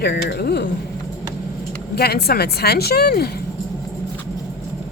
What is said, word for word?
Ooh, getting some attention.